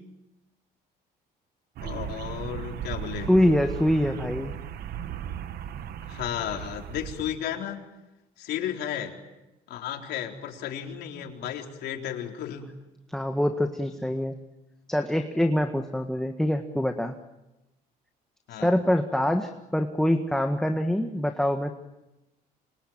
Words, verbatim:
और क्या बोले। सुई है, सुई है भाई। हाँ देख, सुई का है ना, सिर है, आंख है, पर शरीर ही नहीं है भाई, स्ट्रेट है बिल्कुल। हाँ वो तो चीज सही है। चल एक एक मैं पूछता हूँ तुझे, ठीक है, तू बता। सर हाँ। पर ताज पर कोई काम का नहीं, बताओ मैं।